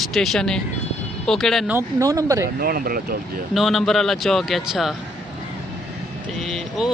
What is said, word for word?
station है वो केड़ा नौ नौ नंबर है नौ नंबर वाला चौक जी नौ नंबर वाला चौक है अच्छा ते